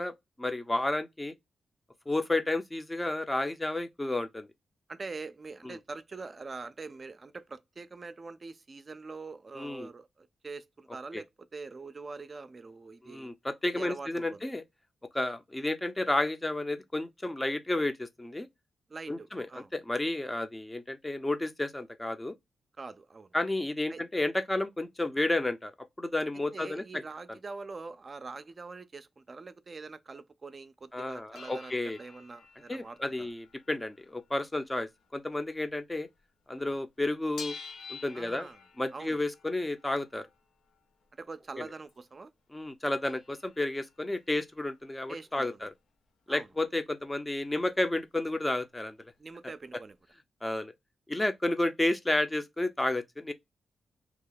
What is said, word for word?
మరి వారానికి నాలుగు, ఐదు టైమ్స్ ఈజీగా రాగి జావే ఎక్కువగా ఉంటుంది. అంటే మీ అంటే హ్మ్. తరచుగా రా అంటే మీరు అంటే ప్రత్యేకమైనటువంటి సీజన్‌లో హ్మ్. ఆహ్, చేస్తుంటారా? ఓకే. లేకపోతే రోజువారీగా మీరు ఇది హ్మ్. ఈ ప్రత్యేకమైన అలవాటు సీజన్ అంటే ఉంటుంది. ఒక ఇదేంటంటే రాగి జావ అనేది కొంచెం లైట్‌గా వేడి చేస్తుంది. లైటు. కొంచెమే ఆ! అంతే. మరీ అది ఏంటంటే నోటీస్ చేసేంత కాదు. కాదు. అవును. కానీ అయి ఇదేంటంటే ఎండాకాలం కొంచెం వేడని అంటారు. అప్పుడు దాని అయితే మోతాదనేది ఈ రాగి తగ్గిస్తాను. జావలో ఆ రాగి జావనే చేసుకుంటారా? లేకపోతే ఏదైనా కలుపుకొని ఆ! ఇంకొద్దిగా ఓకే. చల్లదనానికి అట్లా ఏమన్నా అంటే ఏదైనా అది వాడుతుంటారా? డిపెండ్ అండి. ఓ పర్సనల్ చాయిస్. కొంతమందికేంటంటే అందులో పెరుగు ఉంటుంది ఆ! గదా! మజ్జిగ అవును. వేసుకొని తాగుతారు. అంటే కొంచెం ఓకేనే. చల్లదనం కోసమా? హ్మ్. చల్లదనం కోసం పెరుగేసుకొని టేస్ట్ కూడా ఉంటుంది కాబట్టి టేస్ట్ ఉంటుంది. తాగుతారు. అవును. లేకపోతే కొంతమంది నిమ్మకాయ పిండుకొని కూడా తాగుతారు అందులో. నిమ్మకాయ పిండుకొని కూడా. అవును. ఇలా కొన్ని కొన్ని టేస్ట్‌లు యాడ్ చేసుకొని తాగొచ్చు. నే